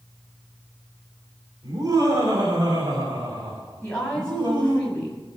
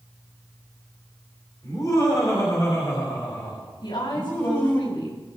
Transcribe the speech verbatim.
The eyes flow freely.